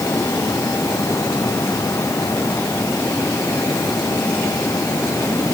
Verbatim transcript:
(no speech)